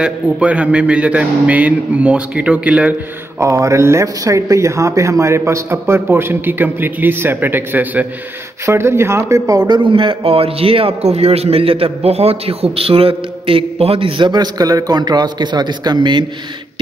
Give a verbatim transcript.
ऊपर हमें मिल जाता है मेन मॉस्किटो किलर, और लेफ़्ट साइड पे यहाँ पे हमारे पास अपर पोर्शन की कम्प्लीटली सेपरेट एक्सेस है। फर्दर यहाँ पे पाउडर रूम है और ये आपको व्यूअर्स मिल जाता है बहुत ही खूबसूरत, एक बहुत ही ज़बरदस्त कलर कॉन्ट्रास्ट के साथ इसका मेन